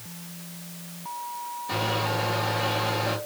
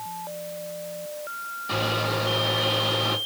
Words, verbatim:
(no speech)